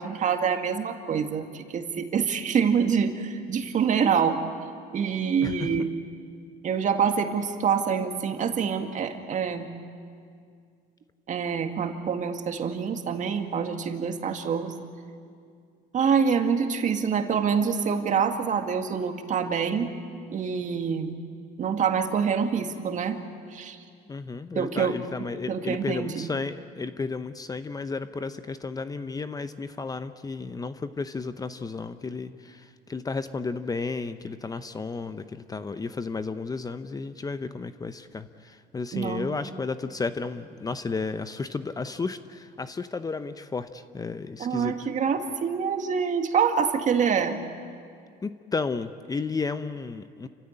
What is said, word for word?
Em casa é a mesma coisa, fica esse esse clima de de funeral. E eu já passei por situações assim assim, eh eh eh, com a com meus cachorrinhos também, tal, já tive dois cachorros. Ai, é muito difícil, né, pelo menos o seu, graças a Deus, o Luke tá bem e não tá mais correndo risco, né. Uhum. Ele Pelo que tá eu ele tá mai ele pelo que eu ele perdeu muito entendi. sangue ele perdeu muito sangue, mas era por essa questão da anemia, mas me falaram que não foi preciso a transfusão, que ele que ele tá respondendo bem, que ele tá na sonda, que ele estava ia fazer mais alguns exames e a gente vai ver como é que vai se ficar. Mas assim, eu acho que vai Não. dar tudo certo, ele é um nossa, ele é assustado assus assustadoramente forte, é Ai, esquisito. que gracinha, gente. Qual raça que ele é? Então, ele é um um